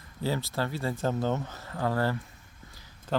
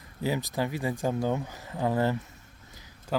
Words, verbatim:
Nie wiem, czy tam widać za mną, ale tam